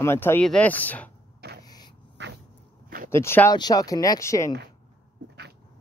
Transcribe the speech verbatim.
I'm going to tell you this. The Child Child Connection